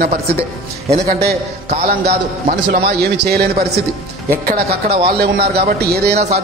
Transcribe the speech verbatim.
పరిస్థితి. ఎందుకంటే కాలం కాదు, మనుషులమా ఏమి చేయలేని పరిస్థితి. ఎక్కడికక్కడ వాళ్ళే ఉన్నారు కాబట్టి ఏదైనా